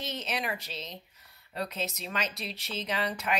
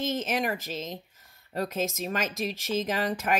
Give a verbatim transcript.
energy. Okay, so you might do Qigong, Tai